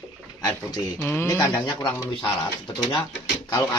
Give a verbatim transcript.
air putih. Hmm. Ini kandangnya kurang memenuhi syarat. Sebetulnya kalau